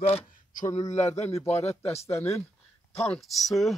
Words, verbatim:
da könüllülərdən ibarət dəstənin tankçısı